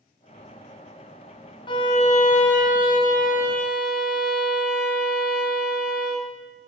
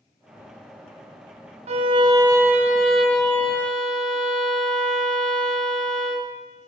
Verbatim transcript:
(no speech)